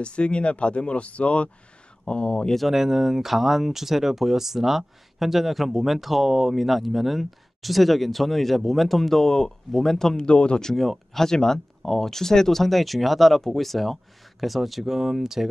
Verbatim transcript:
승인을 받음으로써 어, 예전에는 강한 추세를 보였으나 현재는 그런 모멘텀이나 아니면은 추세적인, 저는 이제 모멘텀도 모멘텀도 더 중요하지만 어, 추세도 상당히 중요하다라 보고 있어요. 그래서 지금 제가